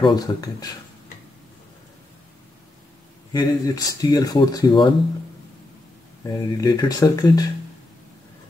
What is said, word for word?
control circuit. Here is its T L four thirty-one and related circuit.